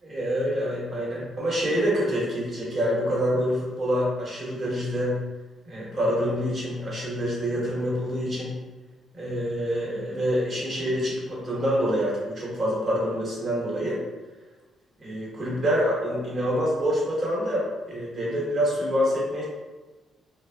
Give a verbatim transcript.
E, öyle a- aynen. Ama şeye de kötü etki edecek. Yani bu kadar böyle futbola aşırı derecede e, para döndüğü için, aşırı derecede yatırım yapıldığı için e, ve işin şeye de çıktığından dolayı artık bu çok fazla para dönmesinden dolayı e, kulüpler in- inanılmaz borç batağında, e, devlet biraz sübvanse etmeye